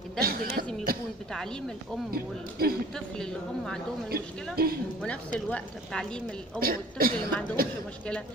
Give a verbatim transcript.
الدمج لازم يكون بتعليم الام والطفل اللي هم عندهم المشكله، ونفس الوقت بتعليم الام والطفل اللي ما عندهمش مشكله.